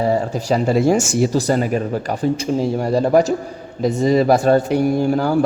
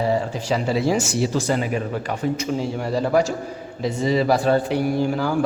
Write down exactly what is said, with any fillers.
አርቲፊሻል ኢንተለጀንስ የተወሰነ ነገር በቃ ፍንጩን እንጂ ማለት ያለባቸው እንደዚህ በአስራ ዘጠኝ ምናምን